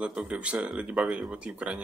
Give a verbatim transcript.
za to, kde už se lidi baví o té Ukrajině.